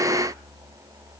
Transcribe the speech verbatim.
(no speech)